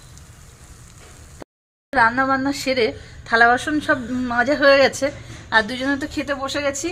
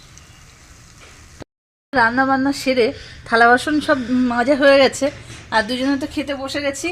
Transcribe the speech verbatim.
রান্না বান্না সেরে থালা বাসন সব মাজা হয়ে গেছে আর দুজনে তো খেতে বসে গেছি।